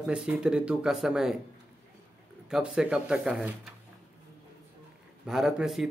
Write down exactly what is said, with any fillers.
में शीत ऋतु का समय कब से कब तक का है? भारत में शीत